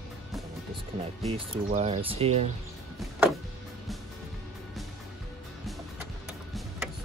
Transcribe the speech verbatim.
Disconnect these two wires here.